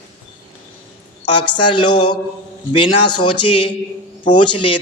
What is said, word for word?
अक्सर लोग बिना सोचे पूछ लेते